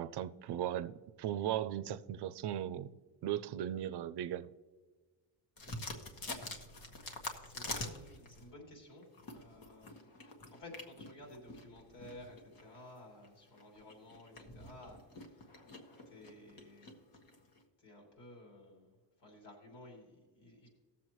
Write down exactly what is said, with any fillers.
Attends, pouvoir, pouvoir d'une certaine façon ou l'autre devenir euh, vegan. C'est c'est une bonne question. Euh, en fait, quand tu regardes des documentaires, et cetera, euh, sur l'environnement, et cetera, t'es, t'es un peu. euh, Enfin, les arguments, ils, ils- ils-